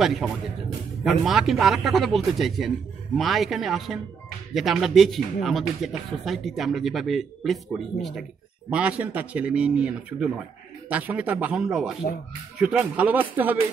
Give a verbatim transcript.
পারি সমাজের জন্য। কারণ মা কিন্তু আর একটা কথা বলতে চাইছি আমি, মা এখানে আসেন যেটা আমরা দেখি আমাদের যেটা সোসাইটিতে আমরা যেভাবে প্লেস করি জিনিসটাকে, মা আসেন তার ছেলে মেয়ে নিয়ে না শুধু নয়, তার সঙ্গে তার বাহনরাও আসে। সুতরাং ভালোবাসতে হবে।